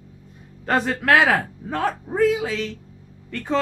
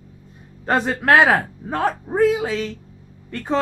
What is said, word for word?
Does it matter? Not really, because